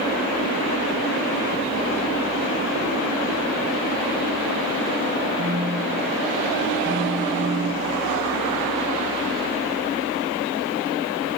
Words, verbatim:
(no speech)